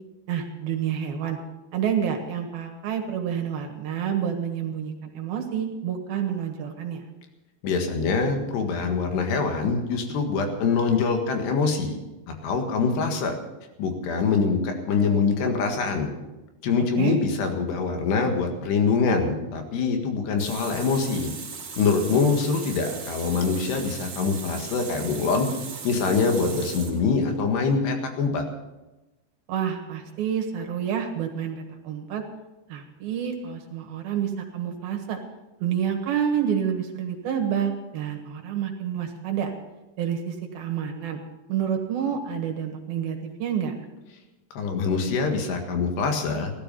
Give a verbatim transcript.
Nah, di dunia hewan, ada nggak yang pakai perubahan warna buat menyembunyikan emosi, bukan menonjolkannya? Biasanya, perubahan warna hewan justru buat menonjolkan emosi atau kamuflase, bukan menyembuka- menyembunyikan perasaan. Cumi-cumi Oke. bisa berubah warna buat perlindungan, tapi itu bukan soal emosi. Menurutmu seru tidak kalau manusia bisa kamuflase kayak bunglon, misalnya buat bersembunyi atau main petak umpet? Wah, pasti seru ya buat main petak umpet. Tapi kalau semua orang bisa kamuflase, dunia kan jadi lebih sulit ditebak dan orang makin waspada. Dari sisi keamanan, menurutmu ada dampak negatifnya nggak? Kalau manusia bisa kamuflase,